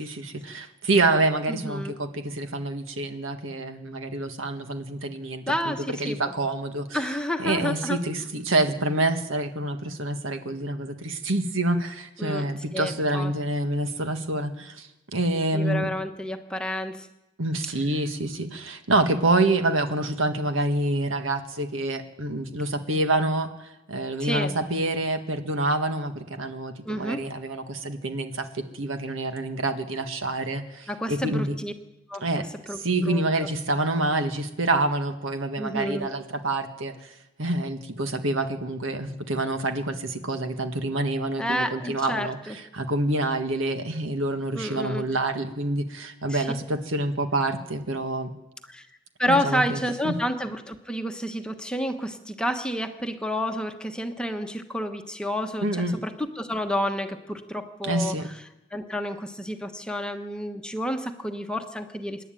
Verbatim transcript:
Sì, sì, sì. Sì, vabbè, magari sono anche Mh-mh. coppie che se le fanno a vicenda, che magari lo sanno, fanno finta di niente, Ah, appunto sì, perché gli sì, fa può comodo. Eh, sì, tristi cioè per me stare con una persona e stare così è una cosa tristissima, Mh, cioè sì, piuttosto veramente infatti. me ne sto da sola. Vivere Ehm veramente di apparenze. Mh, sì, sì, sì. No, che poi vabbè ho conosciuto anche magari ragazze che, mhmm, lo sapevano, ehm, lo venivano a Sì. sapere, perdonavano, ma perché erano tipo magari Mh-mh. avevano questa dipendenza affettiva che non erano in grado di lasciare Ma e questo è quindi bruttissimo, questo è eh, proprio sì, quindi magari ci brutto. stavano male, ci speravano, poi vabbè magari Mh-mh. dall'altra parte, eh, il tipo sapeva che comunque potevano fargli qualsiasi cosa, che tanto rimanevano e quindi Eh, continuavano certo. a combinargliele e loro non Mh, riuscivano a mh, mh. mollarli. Quindi vabbè è una Sì. situazione un po' a parte, però Però diciamo sai, che ce ne sono tante purtroppo di queste situazioni, in questi casi è pericoloso perché si entra in un circolo vizioso, cioè Mh-mh. soprattutto sono donne che Eh purtroppo sì. entrano in questa situazione. Mhmm, ci vuole un sacco di forza e anche di ris